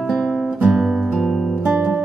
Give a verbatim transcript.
(no speech)